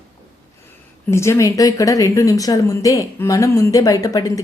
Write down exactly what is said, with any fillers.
నిజమేంటో ఇక్కడ రెండు నిమిషాల ముందే మనం ముందే బయటపడింది